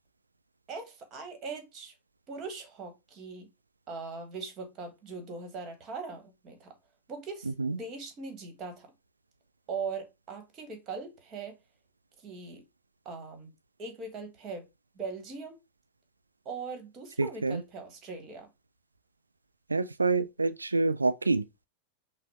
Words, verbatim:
F I H पुरुष hockey अ, विश्व cup जो दो हज़ार अठारह में था, वो किस हम्म देश ने जीता था? और आपके विकल्प है कि अम, एक विकल्प है बेल्जियम और दूसरा ठीक है। विकल्प है Australia. F I H hockey.